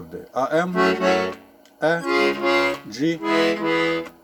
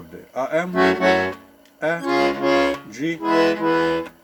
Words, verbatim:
А М, Е, G,